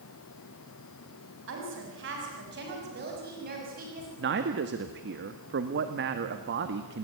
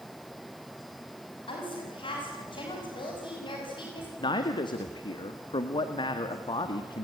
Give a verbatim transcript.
Unsurpassed for general debility, nervous weakness. Neither does it appear from what matter a body can